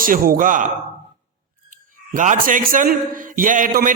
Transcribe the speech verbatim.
से होगा। Guard section या ऑटोमेटिक